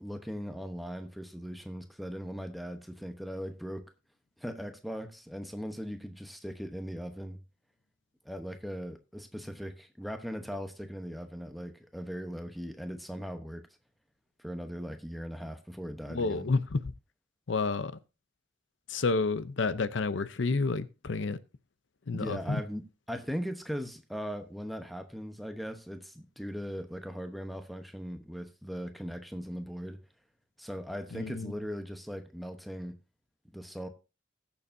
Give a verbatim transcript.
looking online for solutions because I didn't want my dad to think that I like broke the Xbox, and someone said you could just stick it in the oven at like a, a specific, wrap it in a towel, stick it in the oven at like a very low heat, and it somehow worked for another like year and a half before it died Whoa. again. Wow. So that that kind of worked for you, like putting it in the Yeah, oven? I've I think it's because uh when that happens, I guess it's due to like a hardware malfunction with the connections on the board. So I think it's Mm, literally just like melting the salt